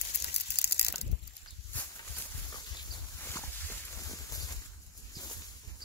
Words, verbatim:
(no speech)